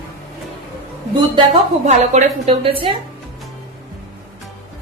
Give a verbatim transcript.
দুধ দেখো খুব ভালো করে ফুটে উঠেছে।